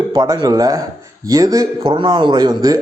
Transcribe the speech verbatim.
படங்களில் எது புறநானூறை வந்து